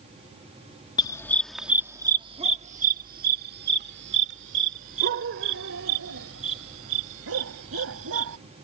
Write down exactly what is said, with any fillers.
(no speech)